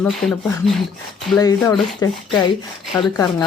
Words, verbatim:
എന്നൊക്കെയാണ് പറഞ്ഞത്. ബ്ലേഡ് അവിടെ സ്റ്റക്കായി അത് കറങ്ങാൻ